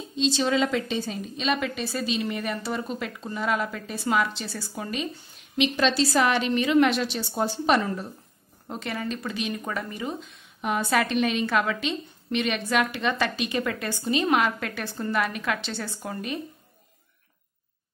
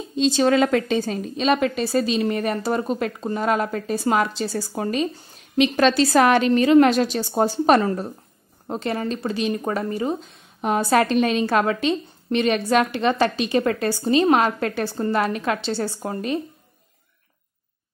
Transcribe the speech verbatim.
ఈ చివర ఇలా పెట్టేసేయండి. ఇలా పెట్టేసే దీని మీద ఎంతవరకు పెట్టుకున్నారో అలా పెట్టేసి మార్క్ చేసేసుకోండి. మీకు ప్రతిసారి మీరు మెజర్ చేసుకోవాల్సిన పని ఉండదు. ఓకేనండి. ఇప్పుడు దీన్ని కూడా మీరు సాటిన్ లైనింగ్ కాబట్టి మీరు ఎగ్జాక్ట్గా థర్టీకే పెట్టేసుకుని మార్క్ పెట్టేసుకుని దాన్ని కట్ చేసేసుకోండి.